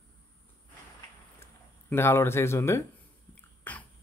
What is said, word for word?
இந்த ஹாலோட சைஸ் வந்து